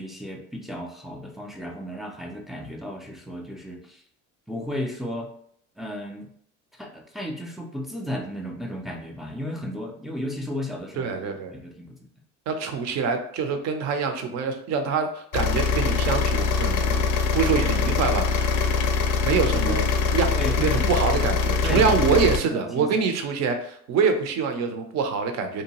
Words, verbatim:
一些比较好的方式，然后能让孩子感觉到是说就是不会说嗯。他他也就是说不自在的那种那种感觉吧，因为很多，因为尤其是我小的时候，对对对，那个挺不自在。要处起来，就是跟他一样处朋友，让他感觉跟你相处，嗯，不说很愉快吧，没有什么呀，那种不好的感觉。同样我也是的，我跟你处起来，我也不希望有什么不好的感觉。